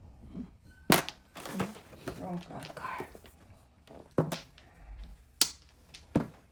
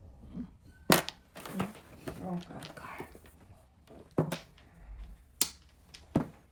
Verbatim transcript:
Wrong card.